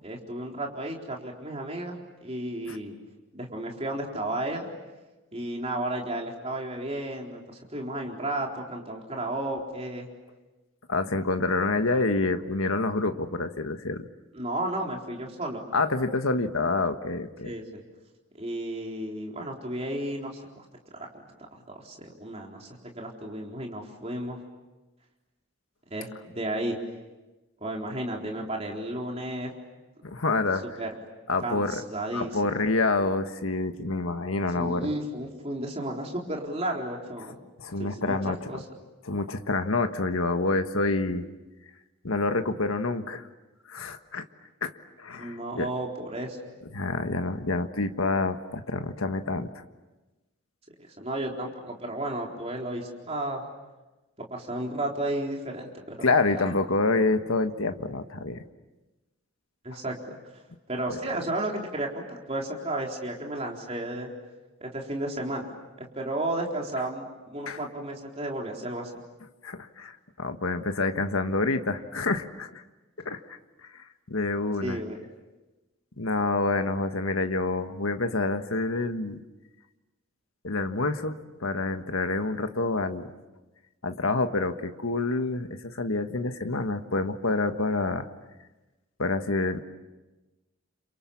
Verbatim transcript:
Estuve un rato ahí, charlé con mis amigas y después me fui a donde estaba él y nada, ahora ya él estaba ahí bebiendo, entonces estuvimos ahí un rato, cantamos karaoke. Ah, se encontraron allá y unieron los grupos, por así decirlo. No, no, me fui yo solo. Ah, te fuiste solita. Ah, ok, ok. Sí, sí. Y bueno, estuve ahí, no sé hasta qué hora conectadas, doce, una, no sé hasta qué hora estuvimos y nos fuimos eh, de ahí. Pues imagínate, me paré el lunes Ahora, súper apor, cansadísimo. aporreado, sí, me imagino, no, bueno. Sí, fue un fin de semana súper largo, chamo. Es un Sí, mes hice muchas trasnocho. cosas. Son muchos trasnochos, yo hago eso y no lo recupero nunca. Ya, No, por eso. ya, ya no, ya no estoy para trasnocharme tanto. Sí, eso no, yo tampoco, pero bueno, pues lo hice para pasar un rato ahí diferente, pero Claro, y tampoco es todo el tiempo, no, está bien. exacto. Pero sí, eso es lo que te quería contar, toda esa travesía que me lancé este fin de semana. Espero descansar un- unos cuantos meses antes de volver a hacer algo así. No, puedes empezar descansando ahorita. De una. Sí, No, bueno, José, mira, yo voy a empezar a hacer el, el almuerzo para entrar en un rato al, al trabajo, pero qué cool esa salida el fin de semana. Podemos cuadrar para, para hacer